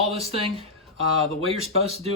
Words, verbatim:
All this thing, uh, the way you're supposed to do